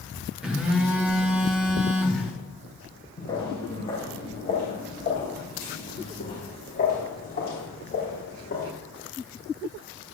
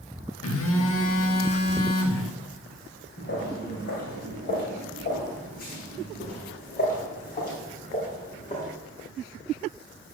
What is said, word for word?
(no speech)